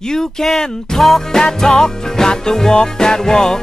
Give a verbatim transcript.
You can talk that talk, you got to walk that walk.